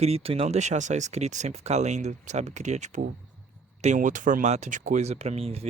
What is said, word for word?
escrito, e não deixar só escrito, sempre ficar lendo, sabe? Eu queria, tipo, ter um outro formato de coisa pra mim ver.